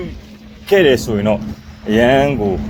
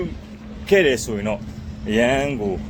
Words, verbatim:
ခဲ့တယ်ဆိုရင်တော့အရန်ကို